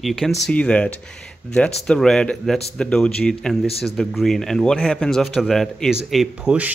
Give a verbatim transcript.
You can see that that's the red, that's the doji, and this is the green. And what happens after that is a push